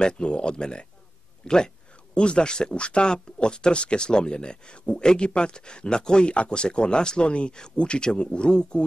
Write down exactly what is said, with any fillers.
metnuo od mene. Gle, uzdaš se u štap od trske slomljene, u Egipat, na koji ako se ko nasloni, ući će mu u ruku